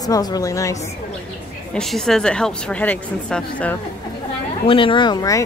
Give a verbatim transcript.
It smells really nice. And she says it helps for headaches and stuff, so when in Rome, right?